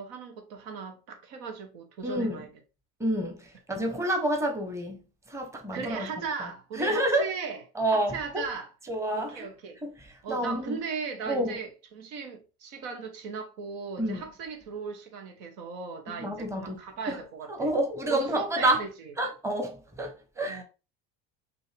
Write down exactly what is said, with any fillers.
하는 것도 하나 딱 해가지고 도전해봐야겠다. 응. 나중에 콜라보 하자고 우리 사업 딱 만들어. 그래 하자. 우리 합체. 어. 합체하자. 좋아. 오케이 오케이. 어, 나, 나 근데 나 어. 이제 점심 시간도 지났고 음. 이제 학생이 들어올 시간이 돼서 나 나도, 이제 나도. 그만 가봐야 될 것 같아. 어, 우리 너무 바쁘다. 어.